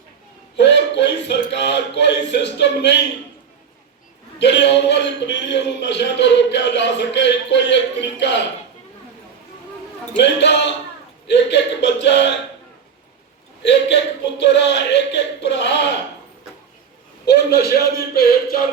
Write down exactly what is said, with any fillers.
ਹੋਰ ਕੋਈ ਸਰਕਾਰ ਕੋਈ ਸਿਸਟਮ ਨਹੀਂ ਜਿਹੜੇ ਆਉਣ ਵਾਲੀ ਪੀੜ੍ਹੀ ਨੂੰ ਨਸ਼ਿਆਂ ਤੋਂ ਰੋਕਿਆ ਜਾ ਸਕੇ। ਕੋਈ ਇੱਕ ਤਰੀਕਾ ਨਹੀਂ ਤਾਂ ਇੱਕ ਇੱਕ ਬੱਚਾ, ਇੱਕ ਇੱਕ ਪੁੱਤਰ, ਇੱਕ ਇੱਕ ਭਰਾ ਉਹ ਨਸ਼ਿਆਂ ਦੀ ਭੇਟ ਚੜ੍ਹ